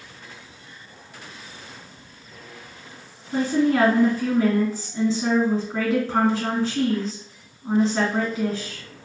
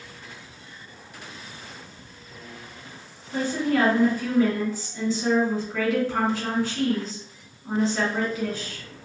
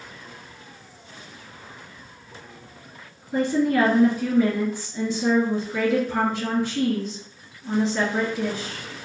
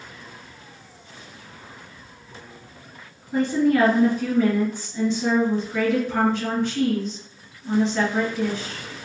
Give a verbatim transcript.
Place in the oven a few minutes and serve with grated Parmesan cheese on a separate dish.